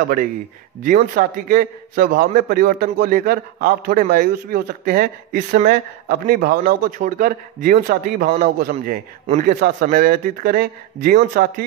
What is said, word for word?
बढ़ेगी। जीवन साथी के स्वभाव में परिवर्तन को लेकर आप थोड़े मायूस भी हो सकते हैं। इस समय अपनी भावनाओं को छोड़कर जीवन साथी की भावनाओं को समझें, उनके साथ समय व्यतीत करें। जीवन साथी